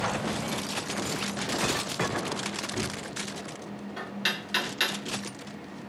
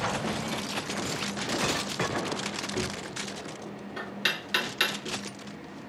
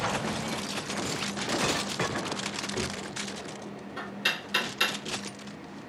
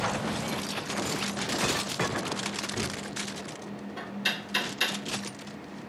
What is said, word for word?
(no speech)